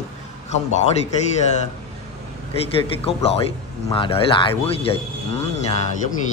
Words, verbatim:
không bỏ đi cái cái cái, cái cốt lõi mà để lại quý anh chị. Ừ, nhà giống như